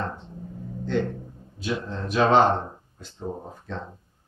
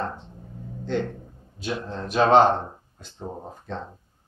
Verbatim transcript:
e Jawad, questo afghano,